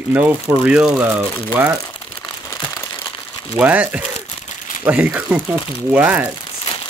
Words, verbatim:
No, for real though. What? What? Like, what?